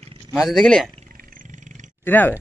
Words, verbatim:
মাছ দেখলে কিনে হবে